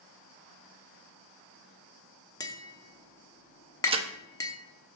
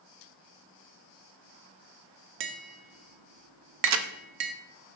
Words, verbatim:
(no speech)